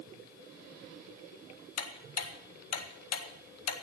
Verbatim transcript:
(no speech)